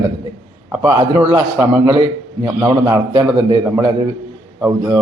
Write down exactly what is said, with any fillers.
അപ്പോൾ അതിനുള്ള ശ്രമങ്ങൾ നമ്മൾ നടത്തേണ്ടതുണ്ട്. നമ്മളത്